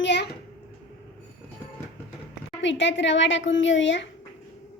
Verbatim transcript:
घ्या. पिठात रवा टाकून घेऊया.